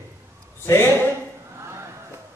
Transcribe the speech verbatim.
Say